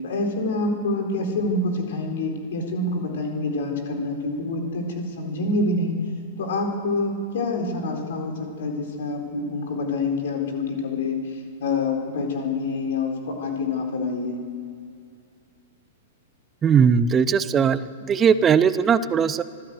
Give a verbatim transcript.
तो ऐसे में आप कैसे उनको सिखाएँगे, कैसे उनको बताएँगे जाँच करना क्योंकि वो इतने अच्छे से समझेंगे भी नहीं। तो आप क्या ऐसा रास्ता हो सकता है जिससे आप उनको बताएँ कि आप झूठी खबरें अ, पहचानिए या उसको आगे ना फैलाइए? हुँ, दिलचस्प सवाल है। देखिए, पहले तो ना थोड़ा-सा